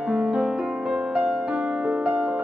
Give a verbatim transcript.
(no speech)